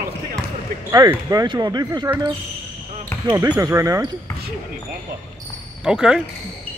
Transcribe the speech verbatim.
Hey, but ain't you on defense right now? Uh, you on defense right now, ain't you? Shoot, I need one puck. Okay.